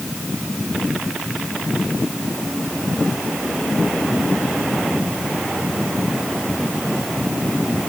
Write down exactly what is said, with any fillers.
(no speech)